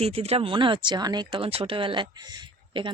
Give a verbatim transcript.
স্মৃতিটা মনে হচ্ছে অনেক তখন ছোটোবেলায় এখান